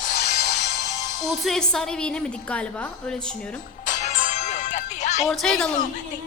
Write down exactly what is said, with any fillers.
Ultra efsanevi yenemedik galiba. Öyle düşünüyorum. Ortaya dalalım.